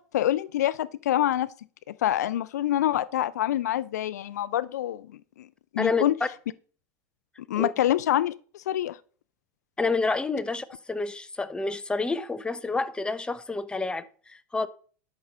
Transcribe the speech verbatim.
فيقول لي انت ليه اخدتي الكلام على نفسك؟ فالمفروض ان انا وقتها اتعامل معاه ازاي؟ يعني ما برضو انا بيكون من ما اتكلمش عني بصريح. انا من رايي ان ده شخص مش مش صريح، وفي نفس الوقت ده شخص متلاعب. هو